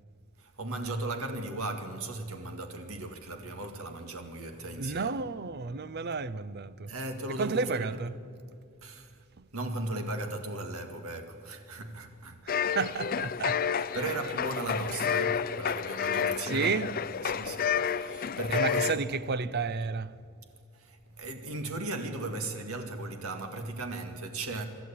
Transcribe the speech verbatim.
Ho mangiato la carne di Wagyu, non so se ti ho mandato il video perché la prima volta la mangiammo io e te insieme. No, non me l'hai mandato. Eh, te lo e quanto l'hai pagata? Non quanto l'hai pagata tu all'epoca, ecco. Però era più buona la nostra. Sì? Sì, sì. Perché ma chissà di che qualità era. In teoria lì doveva essere di alta qualità, ma praticamente c'è